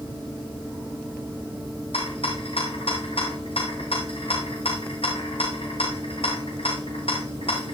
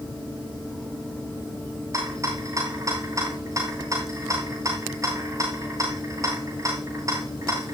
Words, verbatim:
(no speech)